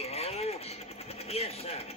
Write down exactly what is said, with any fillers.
Yes, sir.